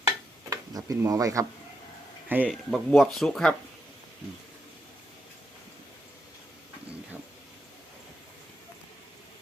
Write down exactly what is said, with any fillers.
ดับปิดหม้อไว้ครับให้บักบวบสุกครับ